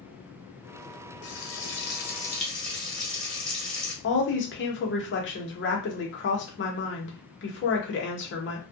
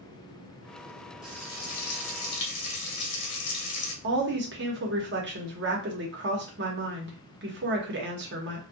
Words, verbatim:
All these painful reflections rapidly crossed my mind before I could answer my